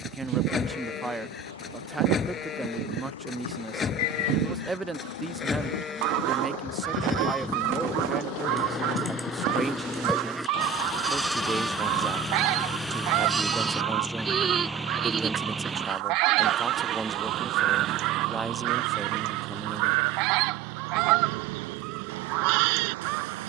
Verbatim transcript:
began replenishing the fire. While Tanya looked at them with much uneasiness. It was evident that these men were making such a fire for no apparent purpose that was strange in nature. The first two days went zapped. To have the events of one's journey, little incidents of travel, and thoughts of one's work and fame, rising and fading and coming and going.